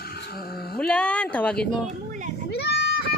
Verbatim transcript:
Mulan, tawagin mo.